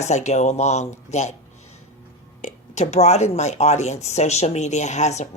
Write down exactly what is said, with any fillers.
as I go along that to broaden my audience, social media hasn't